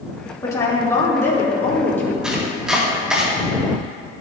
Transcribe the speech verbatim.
But I had long lived only to eat.